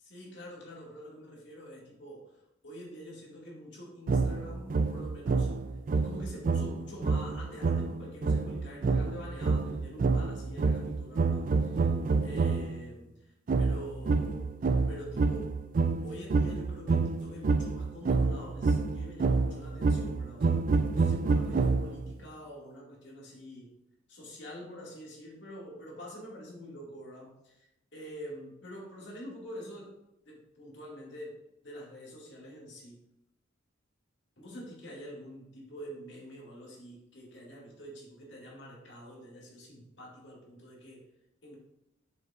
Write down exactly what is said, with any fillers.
Sí, claro, claro, pero a lo que me refiero es tipo, hoy en día yo siento que mucho Instagram, por lo menos, es como que se puso mucho más, antes antes con cualquier cosa publicar, Instagram te baneaba, tenían un ban así de gratuito, ¿verdad? Eh, pero, pero tipo, hoy en día yo creo que TikTok es mucho más controlado en ese sentido y me llama mucho la atención, ¿verdad? O sea, no sé si por una cuestión política o una cuestión así social, por así decir, pero, pero pase me parece muy loco, ¿verdad? Eh, pero, pero saliendo un poco de eso, de, puntualmente de las redes sociales en sí, ¿vos sentís que hay algún tipo de meme o algo así que, que hayas visto de chico que te haya marcado, te haya sido simpático al punto de que en-